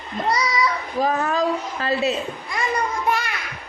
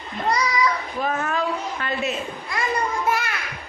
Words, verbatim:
Wow, Alde.